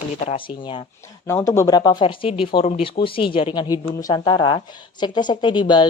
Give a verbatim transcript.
literasinya. Nah, untuk beberapa versi di forum diskusi Jaringan Hindu Nusantara, sekte-sekte di Bali